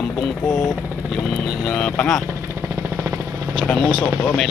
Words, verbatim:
Ang bungko, yung uh, panga, at saka nguso. Oh, may